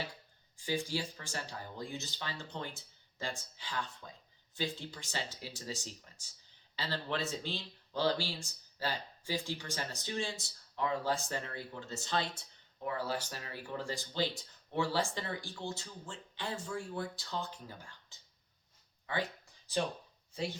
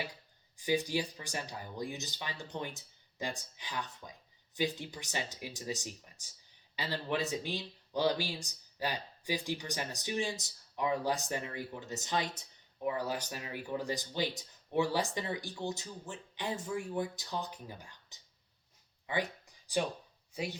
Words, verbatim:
fiftieth percentile? Well, you just find the point that's halfway, fifty percent into the sequence. And then what does it mean? Well, it means that fifty percent of students are less than or equal to this height, or less than or equal to this weight, or less than or equal to whatever you are talking about. All right? So, thank you.